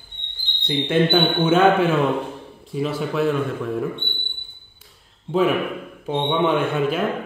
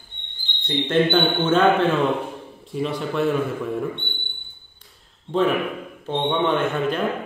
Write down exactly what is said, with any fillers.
Se intentan curar, pero si no se puede, no se puede, ¿no? Bueno, pues vamos a dejar ya